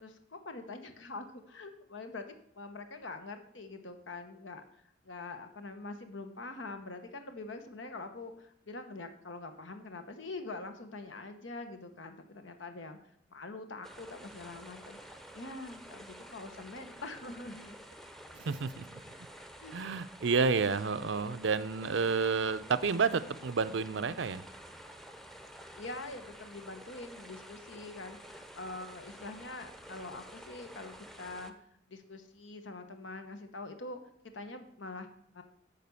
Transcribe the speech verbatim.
Terus kok pada tanya ke aku, wah berarti, eee, mereka nggak ngerti gitu kan, nggak nggak apa namanya, masih belum paham. Berarti kan lebih baik sebenarnya kalau aku bilang, "Ya kalau nggak paham kenapa sih nggak langsung tanya aja," gitu kan. Tapi ternyata ada yang malu, takut, apa segala macam. Ya kalau gitu nggak usah mental. Iya ya, heeh, dan, eee, tapi Mbak tetep ngebantuin mereka ya? Iya, ya tetap dibantuin, diskusi kan, eee, istilahnya kalau aku sih kalau kita diskusi sama teman, ngasih tahu itu kitanya malah, eee